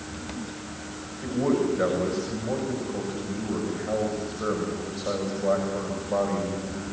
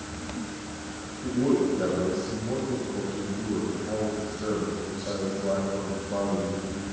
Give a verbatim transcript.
It would, doubtless, seem more difficult to endure the powerful ceremony of Silas Blackburn bodying